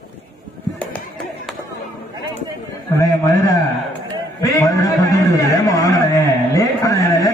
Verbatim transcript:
மதுரை மதுரை கொண்டு ஏமா வாங்கினேன் லேட் பண்ண